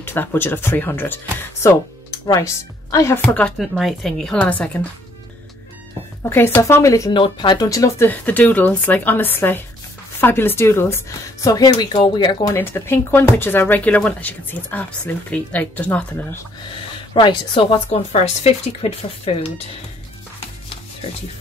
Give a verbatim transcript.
to that budget of three hundred. So, right, I have forgotten my thingy. Hold on a second. Okay, so I found my little notepad. Don't you love the, the doodles? Like, honestly, fabulous doodles. So here we go. We are going into the pink one, which is our regular one. As you can see, it's absolutely, like, there's nothing in it. Right, so what's going first? fifty quid for food. thirty-four.